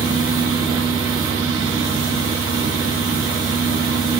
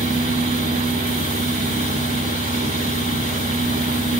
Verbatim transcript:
(no speech)